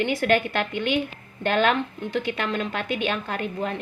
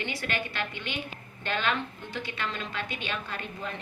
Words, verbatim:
Ini sudah kita pilih dalam untuk kita menempati di angka ribuan.